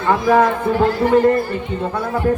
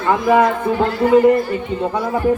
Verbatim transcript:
আমরা দু বন্ধু মিলে একটি মোকালামা পেশ